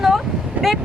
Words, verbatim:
No?